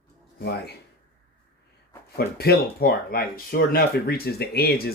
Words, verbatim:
like for the pillow part. Like sure enough, it reaches the edges